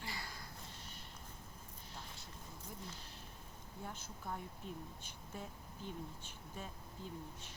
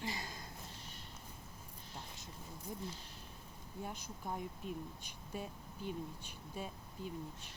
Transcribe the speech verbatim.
Так, щоб було видно. Я шукаю північ. Де північ? Де північ?